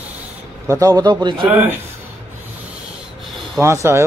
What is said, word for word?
बताओ बताओ परिचय, कहाँ से आए हो?